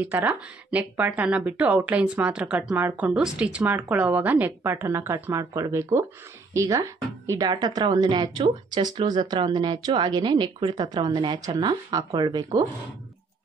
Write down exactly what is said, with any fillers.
ಈ ತರ neck part ಅನ್ನು ಬಿಟ್ಟು ಔಟ್ಲೈನ್ಸ್ ಮಾತ್ರ ಕಟ್ ಮಾಡಿಕೊಂಡು ಸ್ಟಿಚ್ ಮಾಡ್ಕೊಳ್ಳೋವಾಗ ನೆಕ್ ಪಾರ್ಟ್ ಅನ್ನು ಕಟ್ ಮಾಡ್ಕೊಳ್ಬೇಕು. ಈಗ ಈ ಡಾಟ್ ಹತ್ರ ಒಂದು ನ್ಯಾಚು, ಚೆಸ್ಟ್ ಲೂಸ್ ಹತ್ರ ಒಂದು ನ್ಯಾಚು, ಹಾಗೇನೆ ನೆಕ್ ವಿಡ್ತ್ ಹತ್ರ ಒಂದು ನ್ಯಾಚ್ ಅನ್ನು ಹಾಕೊಳ್ಬೇಕು.